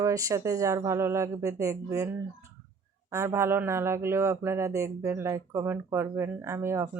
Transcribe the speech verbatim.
সবার সাথে যার ভালো লাগবে দেখবেন, আর ভালো না লাগলেও আপনারা দেখবেন, লাইক কমেন্ট করবেন। আমিও আপনার